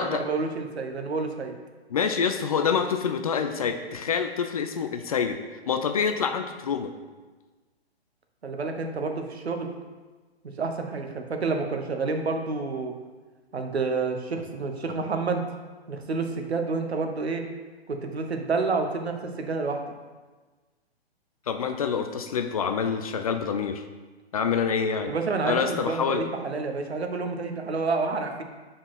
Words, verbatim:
ما بقولوش السيد، انا بقوله سيد. ماشي يا اسطى، هو ده مكتوب في البطاقه السيد. تخيل طفل اسمه السيد، ما هو طبيعي يطلع عنده تروما. خلي بالك انت برضو في الشغل مش احسن حاجه. خلي فاكر لما كنا شغالين برضو عند الشيخ الشيخ محمد نغسل له السجاد، وانت برضو ايه كنت بتفضل تتدلع وتسيب نفس السجاده لوحدك. طب ما انت اللي قرطاس لب وعمال شغال بضمير، اعمل انا ايه يعني؟ يا باشا انا انا لسه بحاول. حلال يا باشا، هاجي كل يوم تاني حلال واحرق فيك.